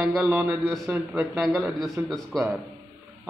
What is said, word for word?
angle non adjacent rectangle adjacent square.